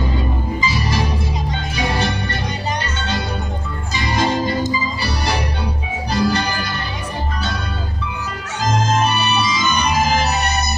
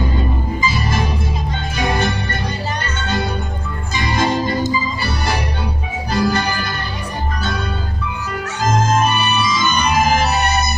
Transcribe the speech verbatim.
(no speech)